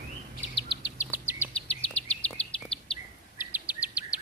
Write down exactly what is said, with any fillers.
(no speech)